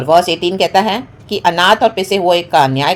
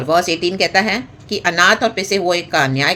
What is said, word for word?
verse अठारह कहता है कि अनाथ और पिसे हुए का न्याय